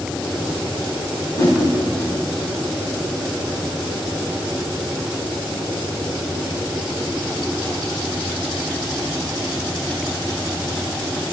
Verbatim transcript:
(no speech)